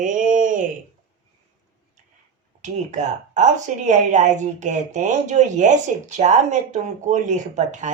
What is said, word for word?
ए। ठीक है, अब श्री हरिराय जी कहते हैं जो यह शिक्षा मैं तुमको लिख पठाई